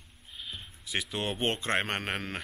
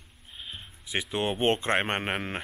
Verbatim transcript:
Siis tuo vuokraemännän